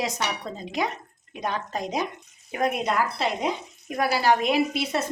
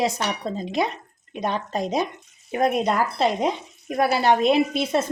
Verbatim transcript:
ಸಾಕು ನನಗೆ. ಇದು ಆಗ್ತಾಯಿದೆ, ಇವಾಗ ಇದು ಆಗ್ತಾಯಿದೆ. ಇವಾಗ ನಾವು ಏನು ಪೀಸಸ್